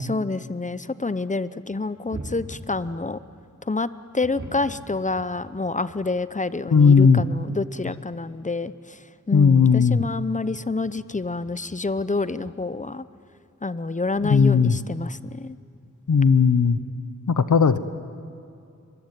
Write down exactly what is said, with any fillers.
そうですね。外に出ると基本交通機関も止まってるか人がもう溢れ返るよううにいるかのどん。ちらかなんで、ううん、私もあん。んまりその時期はあの市場通りの方はあの寄らうないようにしてん。ますね。うん。なんかただ